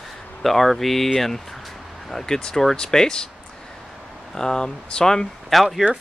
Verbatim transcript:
the R V and uh, good storage space. Um, so I'm out here